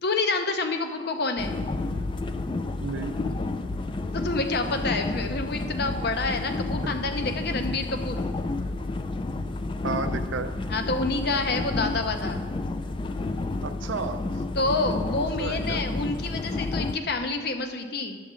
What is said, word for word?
तू नहीं जानता शम्मी कपूर को कौन है? तो तुम्हें क्या पता है फिर? वो इतना बड़ा है ना, कपूर खानदान नहीं देखा कि रणबीर कपूर? हाँ देखा है। हाँ तो उन्हीं का है वो दादा वादा। अच्छा। तो वो मेन है, उनकी वजह से तो इनकी फैमिली फेमस हुई थी।